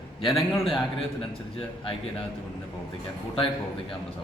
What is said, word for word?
ജനങ്ങളുടെ ആഗ്രഹത്തിനനുസരിച്ച് ഐക്യജനാധിപത്യ മുന്നണി പ്രവർത്തിക്കാൻ കൂട്ടായി പ്രവർത്തിക്കാനുള്ള